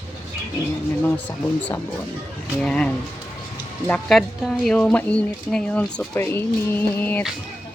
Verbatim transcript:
Ayan, may mga sabon-sabon. Ayan. Lakad tayo. Mainit ngayon. Super init.